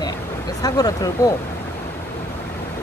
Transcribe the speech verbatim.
이렇게 삭으로 들고